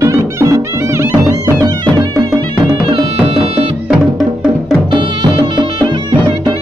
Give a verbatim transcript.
(no speech)